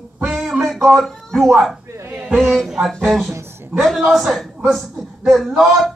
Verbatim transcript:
Pay, make God do what? Pay attention. Then the Lord said, the Lord